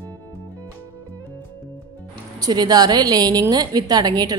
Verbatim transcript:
churidar lining with അടങ്ങിയിട്ടുള്ള